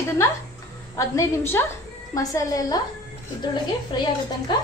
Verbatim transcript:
ಇದನ್ನ ಹದಿನೈದು ನಿಮಿಷ ಮಸಾಲೆ ಎಲ್ಲ ಇದ್ರೊಳಗೆ ಫ್ರೈ ಆಗೋ ತನಕ